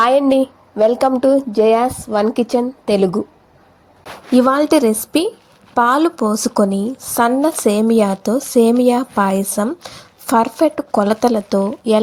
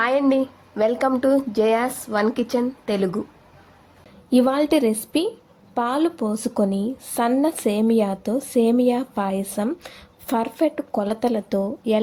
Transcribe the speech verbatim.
Hi అండి, welcome to Jaya's one kitchen Telugu. ఇవాల్టి recipe పాలు పోసుకొని సన్న సేమియాతో సేమియా పాయసం పర్ఫెక్ట్ కొలతలతో